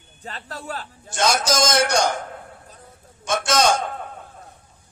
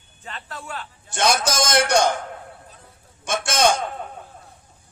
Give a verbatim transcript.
जागता हुआ जागता हुआ बेटा पक्का